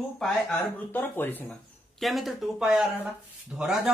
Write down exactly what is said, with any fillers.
to pi are वृत्तर परिसीमा केमिति to pi are है धरा